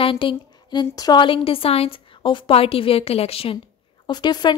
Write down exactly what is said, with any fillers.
presenting an enthralling designs of party wear collection of different